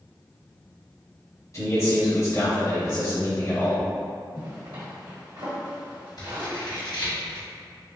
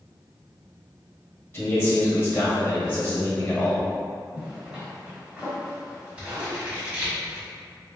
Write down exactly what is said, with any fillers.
To me, it seems good stuff that they possess anything at all.